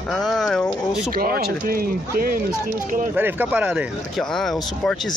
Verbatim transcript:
Ah, é um, um suporte. Carro, tem tênis, tem os caras... Pera aí, fica parado aí. Aqui, ó. Ah, é um suportezinho.